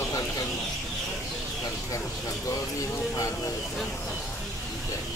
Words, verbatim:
กันกันกันกันกันก็นี่เขาผ่านเลย